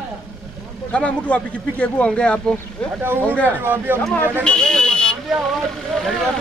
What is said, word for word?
Kama mtu wa pikipiki hebu ongea hapo. Hata ongea. Niwaambia